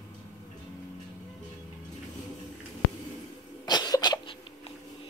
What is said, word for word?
(no speech)